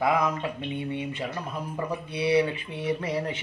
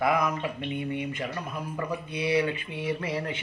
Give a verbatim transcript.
तां पद्मिनीं शरणमहं प्रपद्ये लक्ष्मीर्मे